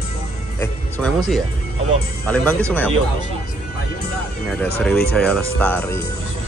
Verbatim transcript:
Eh, Sungai Musi ya? Apa? Palembang itu sungai apa? Ini ada Sriwijaya Lestari.